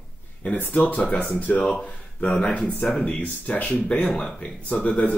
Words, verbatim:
And it still took us until the nineteen seventies to actually ban lead paint. So there's